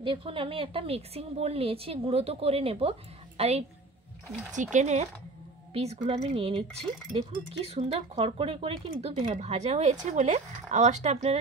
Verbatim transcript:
দেখুন আমি একটা মিক্সিং বোল নিয়েছি, গুঁড়ো তো করে নেব। আর এই চিকেনের পিসগুলো আমি নিয়ে নিচ্ছি। দেখুন কি সুন্দর খড়খড়ে করে কিন্তু ভাজা হয়েছে বলে আওয়াজটা আপনারা